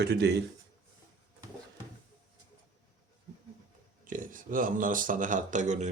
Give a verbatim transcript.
kötü değil. Bunlar standart hatta gördüğünüz